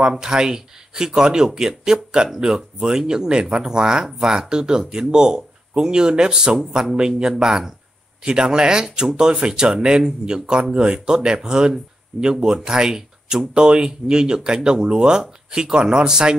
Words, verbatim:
Khoan thay, khi có điều kiện tiếp cận được với những nền văn hóa và tư tưởng tiến bộ cũng như nếp sống văn minh nhân bản, thì đáng lẽ chúng tôi phải trở nên những con người tốt đẹp hơn. Nhưng buồn thay, chúng tôi như những cánh đồng lúa khi còn non xanh